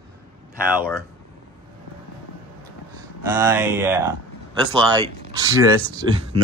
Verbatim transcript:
Power. Ah, uh, yeah. This light just...